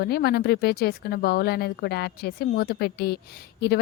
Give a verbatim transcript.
మనం ప్రిపేర్ చేసుకున్న బౌల్ అనేది కూడా యాడ్ చేసి మూత పెట్టి ఇరవై